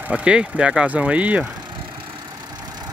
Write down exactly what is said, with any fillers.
Ok? BHzão aí, ó.